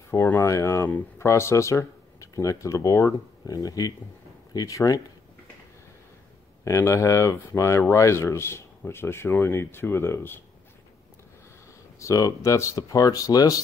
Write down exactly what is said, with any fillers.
for my um, processor to connect to the board and the heat heat shrink. And I have my risers, which I should only need two of those. So that's the parts list.